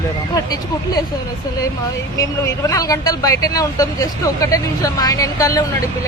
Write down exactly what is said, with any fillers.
పట్టించుకోవట్లేదు సార్ అసలు. మేము ఇరవై నాలుగు గంటలు బయటనే ఉంటాం, జస్ట్ ఒక్కటే నిమిషం ఆయన వెనకాలే ఉన్నాడు పిల్ల.